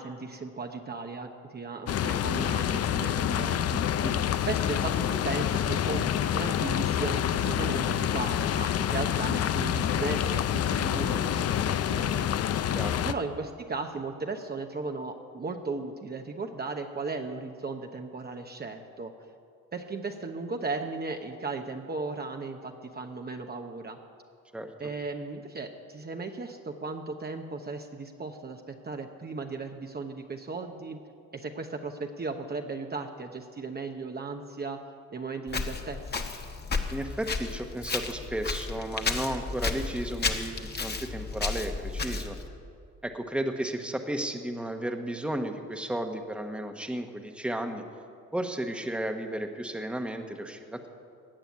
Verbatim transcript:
sentirsi un po' agitati ati a un po' così. Questo è fatto di tempo che poi grandi visioni in realtà però in questi casi molte persone trovano molto utile ricordare qual è l'orizzonte temporale scelto. Per chi investe a lungo termine i cali temporanei infatti fanno meno paura. Certo. Ehm, invece ti sei mai chiesto quanto tempo saresti disposto ad aspettare prima di aver bisogno di quei soldi e se questa prospettiva potrebbe aiutarti a gestire meglio l'ansia nei momenti di incertezza? In effetti ci ho pensato spesso, ma non ho ancora deciso un orizzonte temporale preciso. Ecco, credo che se sapessi di non aver bisogno di quei soldi per almeno cinque dieci anni, forse riuscirei a vivere più serenamente le uscite a